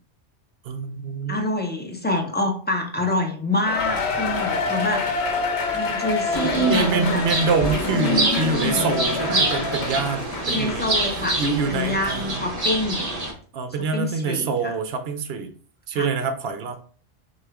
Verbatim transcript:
อ๋อ อร่อย แสงออกปากอร่อยมาก คือหมูเขาแบบมัน juicy เมน เมน เมนดงนี่คือ คืออยู่ในโซลใช่ไหม? เป็น เป็นย่าน เป็นในโซลค่ะ อยู่ อยู่ใน เป็นย่านช็อปปิง อ๋อ เป็นย่าน shopping ในโซstreet ล ค่ะ Shopping Street ชื่ออะไรนะครับ? ขออีกรอบ